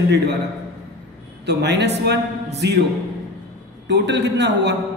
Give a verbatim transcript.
hundred वाला, तो minus one zero, total कितना हुआ